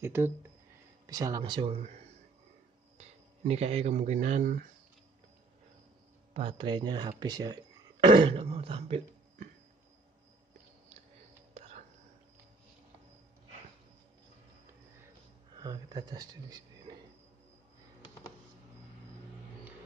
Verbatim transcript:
itu bisa langsung. Ini kayak kemungkinan baterainya habis ya. Nggak mau tampil. Nah, kita cas di sini.